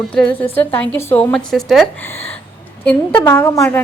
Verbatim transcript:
Sister. Thank you so much sister. ఎంత బాగా మాట్లాడారు.